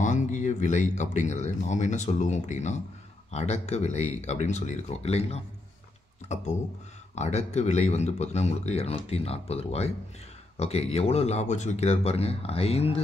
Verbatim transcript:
வாங்கிய விலை அப்படிங்கிறது நாம் என்ன சொல்லுவோம் அப்படின்னா அடக்க விலை அப்படின்னு சொல்லியிருக்கிறோம் இல்லைங்களா. அப்போது அடக்க விலை வந்து பார்த்தீங்கன்னா உங்களுக்கு இரநூத்தி நாற்பது ரூபாய். ஓகே, எவ்வளோ லாபம் வச்சு விற்கிறார் பாருங்கள், ஐந்து